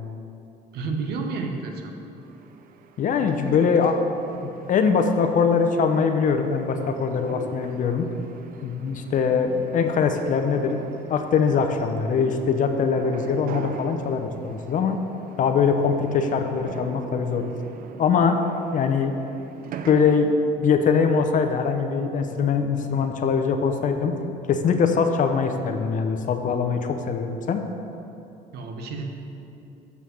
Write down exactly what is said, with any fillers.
Biliyor mu yani İngilizce? Yani böyle en basit akorları çalmayı biliyorum. En basit akorları basmayı biliyorum. İşte en klasikler nedir? Akdeniz akşamları, işte caddelerde rüzgarı, onları falan çalabilirsiniz ama daha böyle komplike şarkıları çalmak tabii zor. Ama yani böyle bir yeteneğim olsaydı, herhangi bir enstrüman, enstrümanı çalabilecek olsaydım kesinlikle saz çalmayı isterdim yani. Saz bağlamayı çok seviyorum. Sen? Yo, bir şey